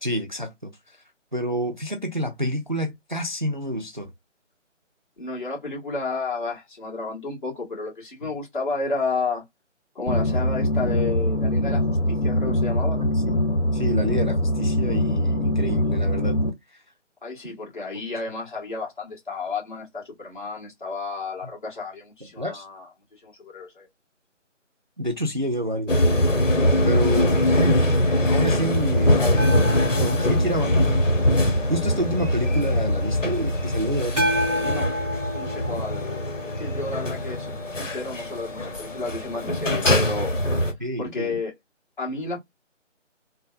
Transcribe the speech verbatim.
Sí, exacto. Pero fíjate que la película casi no me gustó. No, yo la película bah, se me atragantó un poco, pero lo que sí que me gustaba era como la saga esta de la Liga de la Justicia, creo que se llamaba, ¿no? Sí, sí, la Liga de la Justicia y increíble, la verdad. Ahí sí, porque ahí además había bastante, estaba Batman, estaba Superman, estaba La Roca, o sea, había muchísima, Flash. muchísimos superhéroes ahí. De hecho sí había varios. Pero ahora sí, creo que era justo esta última película, ¿la viste? Que salió de Batman. No, no sé cuál. Es que yo la verdad que soy sincero, no solo de muchas películas, yo soy más de series, pero sí, porque a mí la